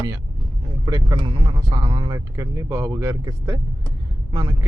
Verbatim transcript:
ఇప్పుడు ఇక్కడ నుండి మనం సామాన్లు ఎట్టుకెళ్ళి బాబు గారికి ఇస్తే మనకి